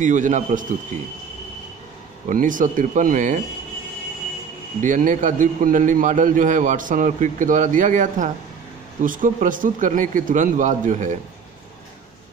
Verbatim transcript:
योजना प्रस्तुत की। उन्नीस सौ तिरपन में डीएनए का द्वीप कुंडली मॉडल जो है वाटसन और क्रिक के द्वारा दिया गया था। तो उसको प्रस्तुत करने के तुरंत बाद जो है